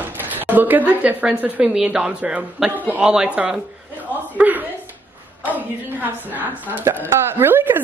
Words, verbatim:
Look at the difference between me and Dom's room. Like, no, all lights are on. In all seriousness, oh, you didn't have snacks? That's good. Uh, really? Because